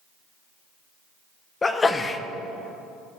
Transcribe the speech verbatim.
(no speech)